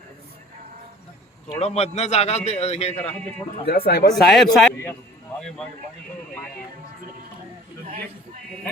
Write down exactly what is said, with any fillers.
थोडं मधनं जागा हे करा साहेब साहेब